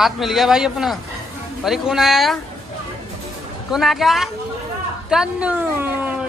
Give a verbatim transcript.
हाथ मिल गया भाई अपना। अरे कौन आया? कौन आ गया? कन्नू।